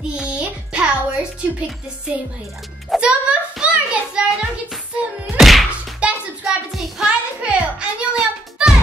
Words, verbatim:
the powers to pick the same item. So before I get started, don't get to smash that subscribe button to take part of the crew, and you only have